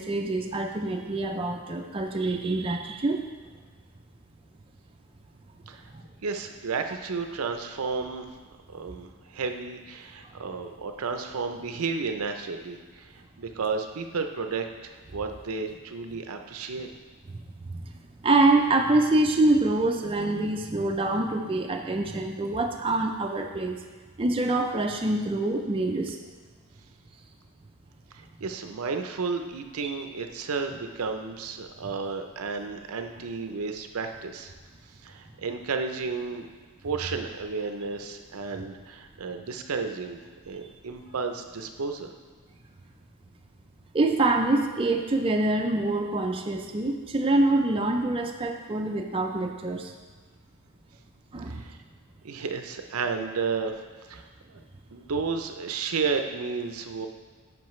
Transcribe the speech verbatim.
message is ultimately about uh, cultivating gratitude. Yes, gratitude transform um, heavy uh, or transform behavior naturally because people protect what they truly appreciate. And appreciation grows when we slow down to pay attention to what's on our plates instead of rushing through meals. Yes, mindful eating itself becomes uh, an anti waste practice, encouraging portion awareness and uh, discouraging uh, impulse disposal. If families ate together more consciously, children would learn to respect food without lectures. Yes, and uh, those shared meals